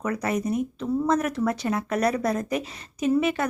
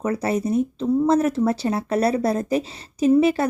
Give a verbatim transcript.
ಇಟ್ಕೊಳ್ತಾ ಇದ್ದೀನಿ. ತುಂಬ ಅಂದರೆ ತುಂಬ ಚೆನ್ನಾಗಿ ಕಲರ್ ಬರುತ್ತೆ. ತಿನ್ನಬೇಕಾದ್ರೆ